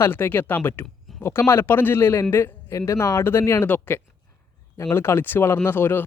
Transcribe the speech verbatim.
സ്ഥലത്തേക്ക് എത്താൻ പറ്റും. ഒക്കെ മലപ്പുറം ജില്ലയിൽ എൻ്റെ എൻ്റെ നാട് തന്നെയാണ് ഇതൊക്കെ. ഞങ്ങൾ കളിച്ച് വളർന്ന ഓരോ